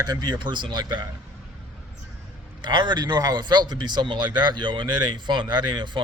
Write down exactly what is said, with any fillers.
and be a person like that. I already know how it felt to be someone like that, yo, and it ain't fun. That ain't a fun